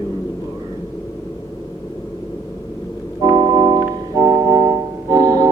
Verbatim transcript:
(no speech)